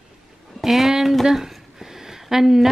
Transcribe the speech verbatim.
and another